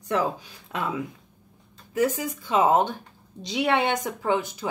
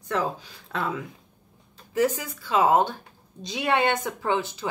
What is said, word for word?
So um, this is called G I S Approach to